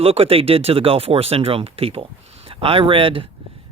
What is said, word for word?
Look what they did to the Gulf War Syndrome people. I read